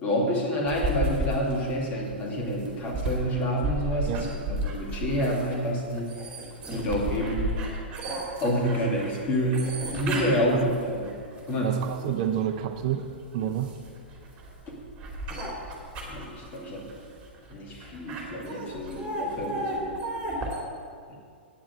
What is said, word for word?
Ja, ein bisschen alleine, weil klar, du schläfst halt, also ich habe ja in Kapseln geschlafen und sowas, ja. Das ist vom Budget her am einfachsten und auch eben auch eine kleine Experience. Ja, guck mal, was kostet denn so eine Kapsel in der Nacht? Ich glaube, ich habe nicht viel, ich glaube, ich habe so eine Woche oder so.